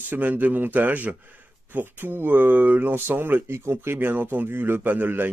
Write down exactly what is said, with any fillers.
semaine de montage pour tout euh, l'ensemble, y compris bien entendu le panel line.